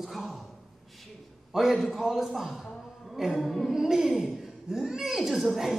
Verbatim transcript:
call. All he had to call his father. And many legions of angels